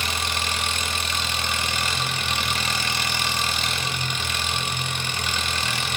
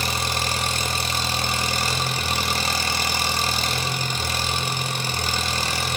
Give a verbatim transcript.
(no speech)